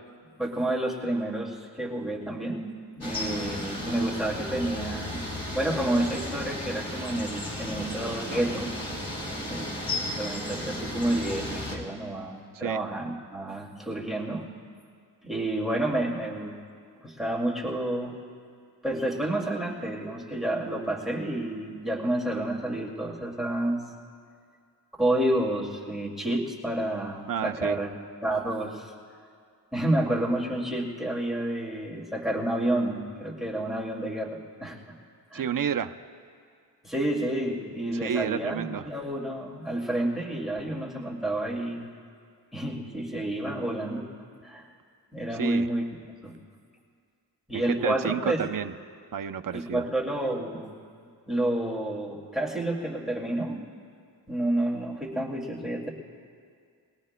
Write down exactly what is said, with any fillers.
Fue como de los primeros que jugué también. Y me gustaba que tenía, bueno, como esa historia que era como en el eso retro. Así como el diez que bueno, va sí. trabajando, va surgiendo. Y bueno, me, me gustaba mucho. Pues después más adelante, digamos que ya lo pasé y ya comenzaron a salir todas esas códigos, eh, cheats para ah, sacar sí. carros. Me acuerdo mucho un cheat que había de sacar un avión, creo que era un avión de guerra. Sí, un Hydra. Sí, sí, y sí, le salía a uno al frente y ya y uno se montaba ahí y, y se iba volando. Era sí. muy, muy... Y el cuatro pues, también hay uno parecido. El cuatro lo, lo, casi lo que lo terminó, no, no, no fui tan juicioso ya.